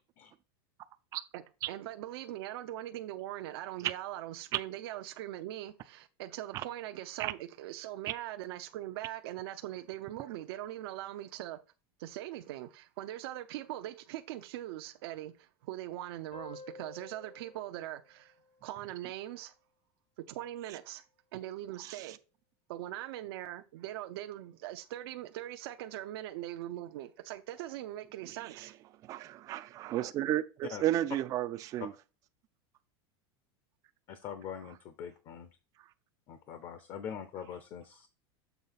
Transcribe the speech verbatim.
And, and but believe me, I don't do anything to warrant it. I don't yell. I don't scream. They yell and scream at me until the point I get so so mad and I scream back, and then that's when they, they remove me. They don't even allow me to to say anything. When there's other people, they pick and choose, Eddie, who they want in the rooms, because there's other people that are calling them names for twenty minutes and they leave them stay. But when I'm in there, they don't. They it's thirty, thirty seconds or a minute, and they remove me. It's like that doesn't even make any sense. It's, it's energy harvesting. I stopped going into big rooms on Clubhouse. I've been on Clubhouse since